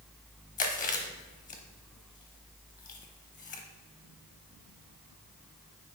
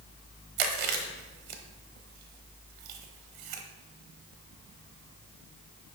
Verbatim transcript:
(no speech)